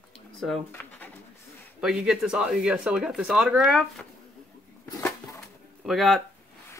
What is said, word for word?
So, but you get this, so we got this autograph. We got